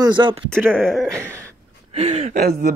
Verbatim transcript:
What's up today? That's the